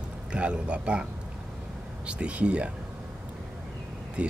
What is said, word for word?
τα αλλοδαπά στοιχεία της